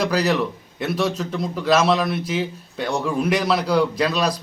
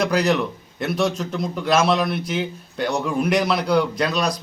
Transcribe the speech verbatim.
ప్రజలు ఎంతో చుట్టుముట్టు గ్రామాల నుంచి ఒక ఉండేది మనకు జనరల్ హాస్పిటల్